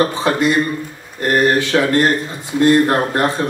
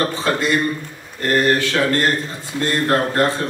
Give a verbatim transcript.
הפחדים שאני עצמי והרבה אחרים